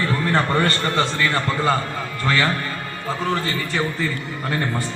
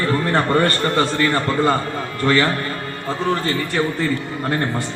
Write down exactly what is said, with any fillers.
ભૂમિના પ્રવેશ કરતા શ્રીના પગલા જોયા. અક્રૂરજી નીચે ઉતરી અને એને મસ્ત